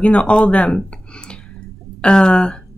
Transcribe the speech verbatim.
you know, all the uh,